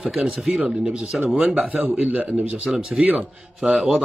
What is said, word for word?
فكان سفيرا للنبي صلى الله عليه وسلم، ومن بعثه إلا النبي صلى الله عليه وسلم سفيرا، فوضع